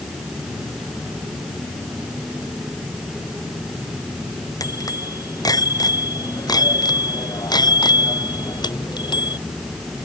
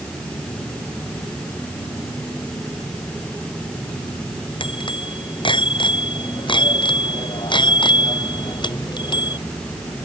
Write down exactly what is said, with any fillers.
(no speech)